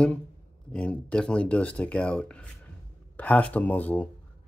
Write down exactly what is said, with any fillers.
And definitely does stick out past the muzzle